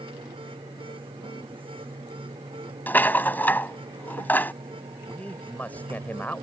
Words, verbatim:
Ini emas kayak mau.